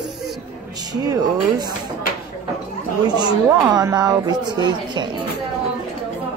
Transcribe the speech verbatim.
Choose which one I'll be taking.